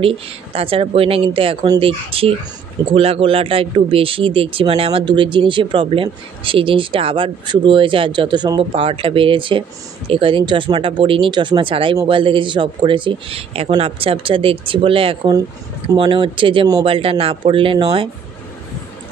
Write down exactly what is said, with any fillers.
করি। তাছাড়া পরিণা কিন্তু এখন দেখছি ঘোলা ঘোলাটা একটু বেশি দেখছি, মানে আমার দূরের জিনিসে প্রবলেম, সেই জিনিসটা আবার শুরু হয়েছে। আর যত সম্ভব পাওয়ারটা বেড়েছে। এই কদিন চশমাটা পরিনি, চশমা ছাড়াই মোবাইল দেখেছি, সব করেছি। এখন আবছা আবছা দেখছি বলে এখন মনে হচ্ছে যে মোবাইলটা না পড়লে নয়।